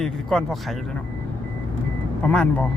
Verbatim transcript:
นี่คือก้อนพอไข่เลยเนาะประมาณบ่